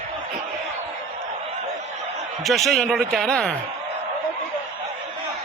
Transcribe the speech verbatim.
जैसे जनरल क्या है ना